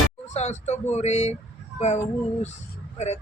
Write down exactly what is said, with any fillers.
ऊस असतो, बोरे, ऊस, परत